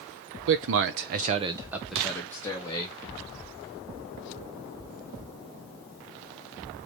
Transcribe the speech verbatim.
Quick, Mart, I shouted up the shuttered stairway.